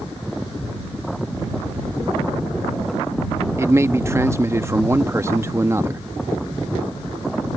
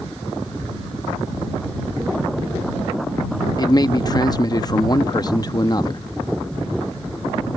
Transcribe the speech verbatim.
It may be transmitted from one person to another.